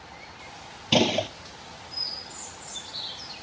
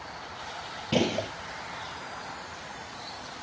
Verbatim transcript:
(no speech)